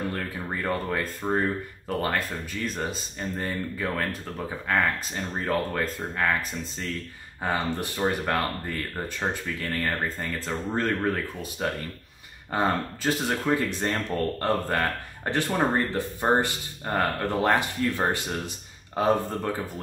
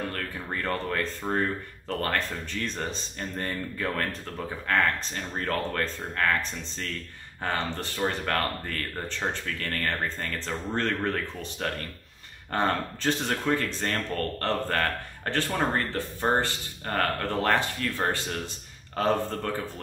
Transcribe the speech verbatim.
Luke and read all the way through the life of Jesus, and then go into the book of Acts and read all the way through Acts and see um, the stories about the, the church beginning and everything. It's a really, really cool study. Um, just as a quick example of that, I just want to read the first uh, or the last few verses of the book of Luke.